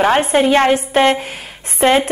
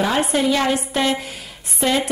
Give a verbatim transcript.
Seria este set